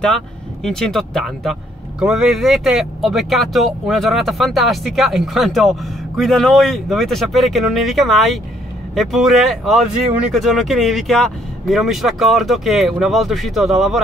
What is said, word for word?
in centottanta. Come vedete ho beccato una giornata fantastica, in quanto qui da noi dovete sapere che non nevica mai, eppure oggi, unico giorno che nevica, mi ero messo d'accordo che una volta uscito da lavorare